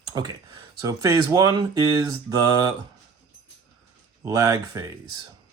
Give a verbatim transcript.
Okay, so phase one is the lag phase.